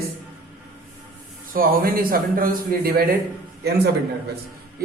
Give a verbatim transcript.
So how many subintervals we divided? N subintervals.